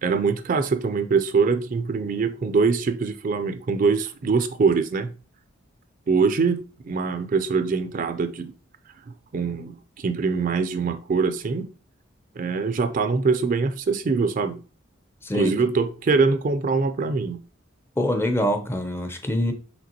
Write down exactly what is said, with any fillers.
era muito caro você ter uma impressora que imprimia com dois tipos de filamento, com dois, duas cores, né? Hoje, uma impressora de entrada de, um, que imprime mais de uma cor assim, é, já tá num preço bem acessível, sabe? Inclusive, Sei. eu tô querendo comprar uma pra mim. Pô, legal, cara. Eu acho que